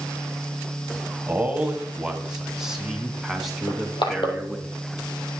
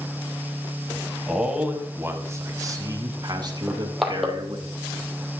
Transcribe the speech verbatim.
All at once I see you pass through the barrier with